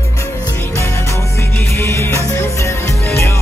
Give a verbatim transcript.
(no speech)